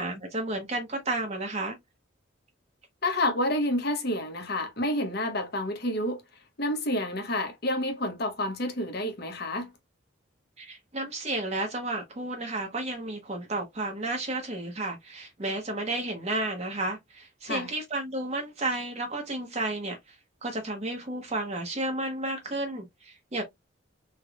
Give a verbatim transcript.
อาจจะเหมือนกันก็ตามอะนะคะ ถ้าหากว่าได้ยินแค่เสียงนะคะไม่เห็นหน้าแบบฟังวิทยุน้ำเสียงนะคะยังมีผลต่อความเชื่อถือได้อีกไหมคะน้ำเสียงและจังหวะพูดนะคะก็ยังมีผลต่อความน่าเชื่อถือค่ะแม้จะไม่ได้เห็นหน้านะคะเสียค่ะงที่ฟังดูมั่นใจแล้วก็จริงใจเนี่ยก็จะทำให้ผู้ฟังอ่ะเชื่อมั่นมากขึ้นอย่าง